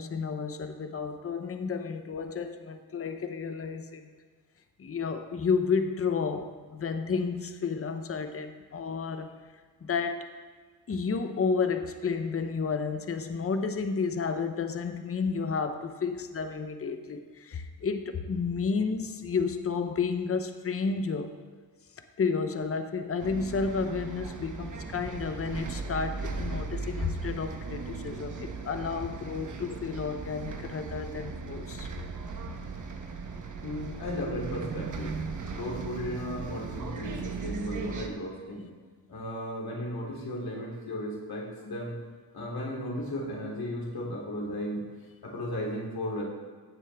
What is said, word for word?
in ourselves without turning them into a judgment, like realizing you, you withdraw when things feel uncertain, or that you over explain when you are anxious. Noticing these habits doesn't mean you have to fix them immediately, it means you stop being a stranger to yourself. I think, I think self awareness becomes kinder when it starts with noticing instead of criticism. It allows growth to feel organic rather than forced. Mm, I love that perspective. Growth within a policy feels sustainable, not exhausting. Uh, when you notice your limits, you respect them. Uh, when you notice your energy, you stop apologizing, apologizing for rest.